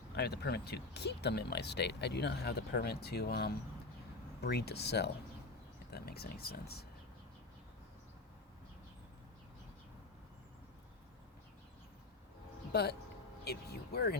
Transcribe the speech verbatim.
I have the permit to keep them in my state. I do not have the permit to um, breed to sell, if that makes any sense. But if you were